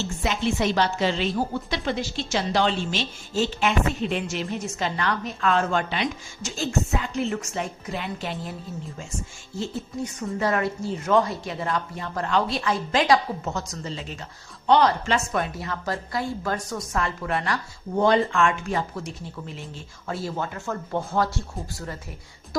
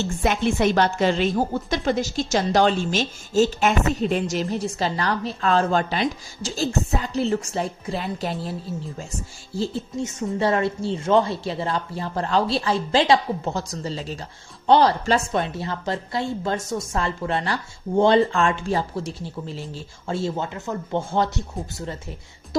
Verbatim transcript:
Exactly exactly सही बात कर रही हूँ। उत्तर प्रदेश की चंदौली में एक ऐसी हिडन जेम है जिसका नाम है आरवाटंड, जो exactly looks like grand canyon in US. ये इतनी सुंदर और इतनी रॉ है कि अगर आप यहाँ पर आओगे आई बेट आपको बहुत सुंदर लगेगा। और प्लस पॉइंट, यहाँ पर कई बरसों साल पुराना वॉल आर्ट भी आपको दिखने को मिलेंगे और ये वाटरफॉल बहुत ही खूबसूरत है। तो